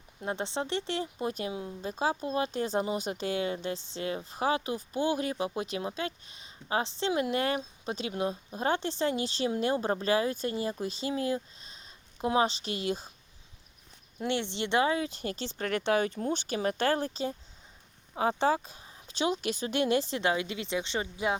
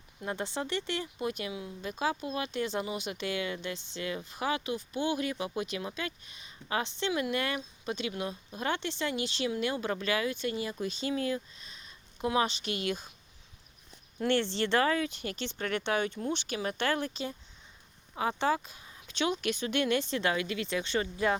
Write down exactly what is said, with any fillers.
Треба садити, потім викапувати, заносити десь в хату, в погріб, а потім опять. А з цим не потрібно гратися, нічим не обробляються, ніякою хімією. Комашки їх не з'їдають, якісь прилітають мушки, метелики. А так, пчолки сюди не сідають. Дивіться, якщо для